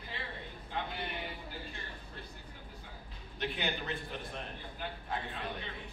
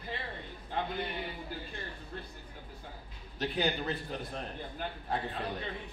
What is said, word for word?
I believe the characteristics of the sign. The characteristics of the sign. Yeah, not, I can feel it.